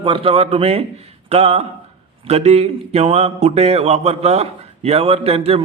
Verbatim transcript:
परतावा तुम्ही का, कधी, केव्हा, कुठे वापरता यावर त्यांचे